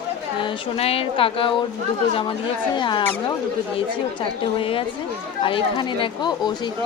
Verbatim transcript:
সোনাইয়ের কাকা ওর দুটো জামা দিয়েছে আর আমরাও দুটো দিয়েছি, ওর চারটে হয়ে গেছে। আর এখানে দেখো ও সেই